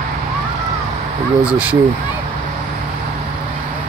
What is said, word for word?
There goes the shoe.